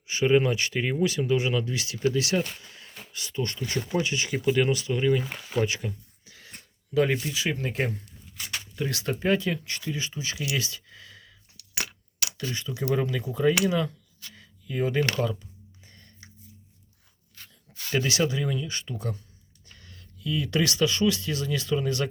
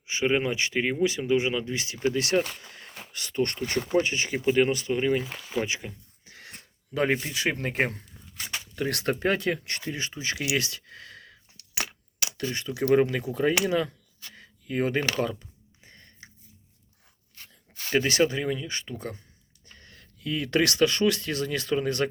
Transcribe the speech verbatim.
ширина чотири вісім, довжина двісті п'ятдесят, сто штучок пачечки по дев'яносто гривень пачка. Далі підшипники триста п'ять, чотири штучки є. три штуки виробник Україна і один Харп. п'ятдесят гривень штука. І триста шість з однієї сторони